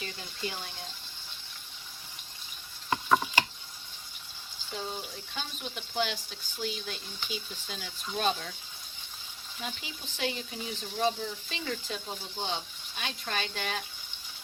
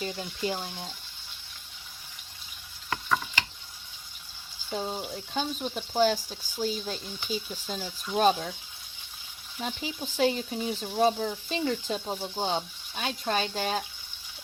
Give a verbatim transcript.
easier than peeling it. So it comes with a plastic sleeve that you can keep this in. It's rubber. Now people say you can use a rubber fingertip of a glove. I tried that.